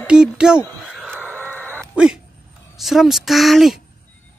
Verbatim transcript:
Wadidaw. Wih, seram sekali.